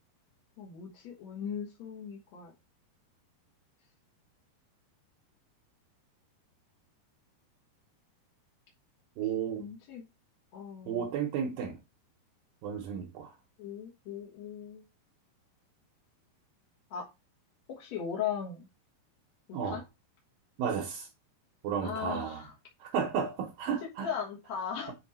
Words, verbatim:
어, 뭐지? 원숭이과. 오, 뭔지, 어, 오, 땡땡땡. 원숭이과. 오, 오, 오. 아, 혹시 오랑 우탄? 어, 맞았어. 오랑우탄. 아, 쉽지 않다.